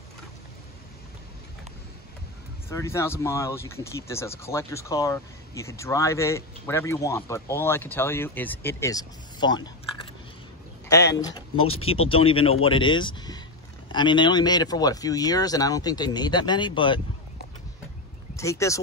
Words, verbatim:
thirty thousand miles. You can keep this as a collector's car. You could drive it, whatever you want. But all I can tell you is it is fun. And most people don't even know what it is. I mean, they only made it for, what, a few years? And I don't think they made that many. But take this one.